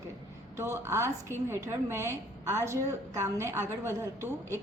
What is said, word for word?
તો આ સ્કીમ હેઠળ મેં આ જ કામને આગળ વધારતું એક